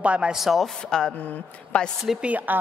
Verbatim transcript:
by myself um, by sleeping on